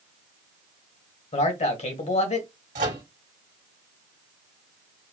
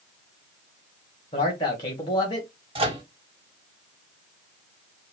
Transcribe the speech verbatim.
But art thou capable of it?